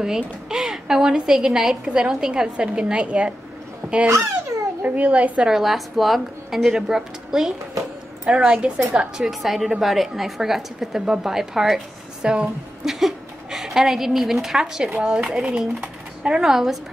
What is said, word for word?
I want to say goodnight because I don't think I've said goodnight yet. And I realized that our last vlog ended abruptly. I don't know, I guess I got too excited about it and I forgot to put the bye-bye part. So, and I didn't even catch it while I was editing. I don't know, I was